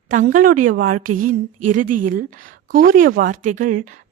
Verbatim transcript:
தங்களுடைய வாழ்க்கையின் இறுதியில் கூறிய வார்த்தைகள்